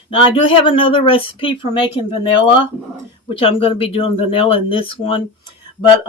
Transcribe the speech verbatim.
Now, I do have another recipe for making vanilla, which I'm going to be doing vanilla in this one. But